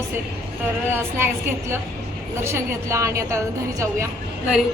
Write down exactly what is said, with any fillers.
तर स्नॅक्स घेतलं, दर्शन घेतलं आणि आता घरी जाऊया. घरी